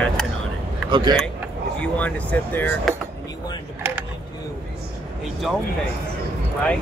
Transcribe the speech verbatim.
attachment on it. Okay. okay. If you wanted to sit there and you wanted to put it into a dome base, right?